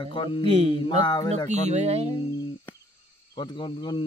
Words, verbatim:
con kỳ ma với là con con con con